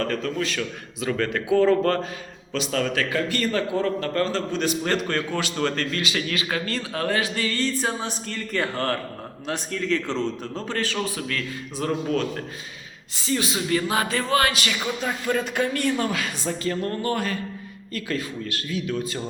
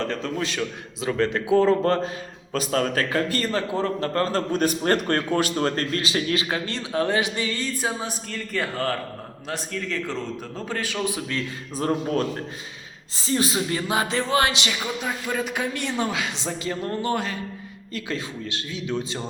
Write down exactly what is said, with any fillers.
Тому що зробити короба, поставити камін, а короб, напевно, буде з плиткою коштувати більше, ніж камін, але ж дивіться, наскільки гарно, наскільки круто. Ну, прийшов собі з роботи, сів собі на диванчик, отак перед каміном, закинув ноги і кайфуєш. Відео цього